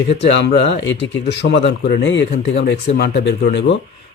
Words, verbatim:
এক্ষেত্রে আমরা এটিকে একটু সমাধান করে নেই। এখান থেকে আমরা এক্স এর মানটা বের করে নেব।